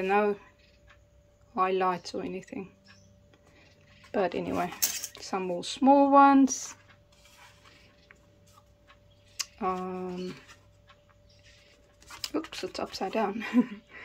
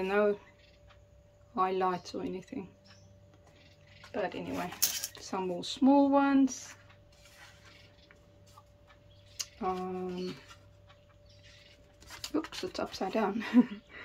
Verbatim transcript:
No highlights or anything, but anyway, some more small ones. Um, oops, it's upside down.